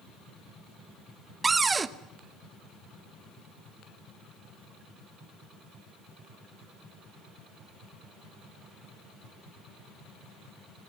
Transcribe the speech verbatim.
(no speech)